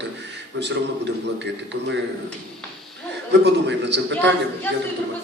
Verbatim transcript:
Ми все одно будемо платити. То ми, ми подумаємо над цим питанням. Я, я, я так думаю.